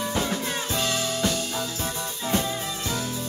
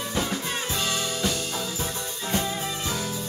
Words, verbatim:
(no speech)